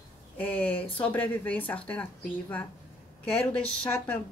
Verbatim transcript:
é, sobrevivência alternativa. Quero deixar também